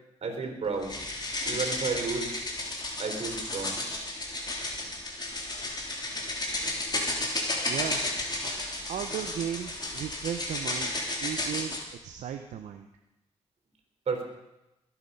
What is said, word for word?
I feel proud. Even if I lose, I feel strong. Yes, outdoor games refresh the mind, e-games excite the mind. Perfect.